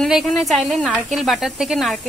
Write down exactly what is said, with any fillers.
এখানে চাইলে নারকেল বাটার থেকে নারকেল